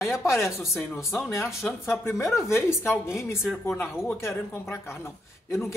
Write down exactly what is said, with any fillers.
Aí aparece o sem noção, né? Achando que foi a primeira vez que alguém me cercou na rua querendo comprar carro. Não, eu não quero.